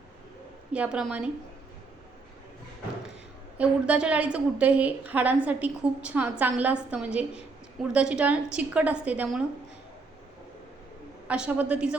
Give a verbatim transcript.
याप्रमाणे. हे उडदाच्या डाळीचं घुट्ट हे हाडांसाठी खूप छान चांगलं असतं. म्हणजे उडदाची डाळ चिकट असते त्यामुळं अशा पद्धतीचं